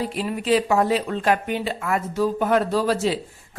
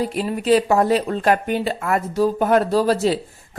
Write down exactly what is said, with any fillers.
इनके पहले उल्कापिंड आज दोपहर दो बजे